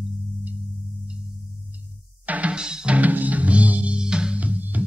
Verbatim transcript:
(no speech)